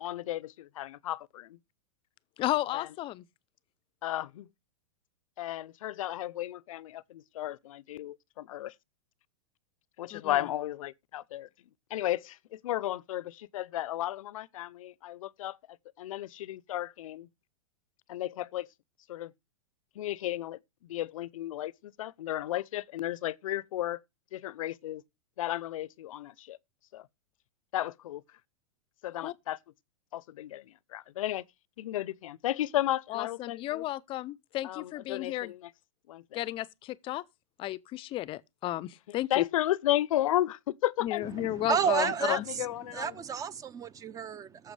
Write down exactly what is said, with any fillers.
on the day that she was having a pop-up room. Oh, awesome. And, um, and it turns out I have way more family up in the stars than I do from Earth, which is mm-hmm. why I'm always like out there. Anyway, it's it's more of a long story, but she said that a lot of them are my family. I looked up at the, and then the shooting star came, and they kept like sort of communicating via blinking the lights and stuff. And they're on a light ship, and there's like three or four different races that I'm related to on that ship. So that was cool. So then cool. that's what's also been getting me grounded. But anyway, you can go do Pam. Thank you so much. Awesome. You're you, welcome. Thank um, you for being here. Next Wednesday. Getting us kicked off. I appreciate it. Um, thank Thanks you. Thanks for listening, Pam. you're, you're welcome. Oh, that, um, that was awesome what you heard.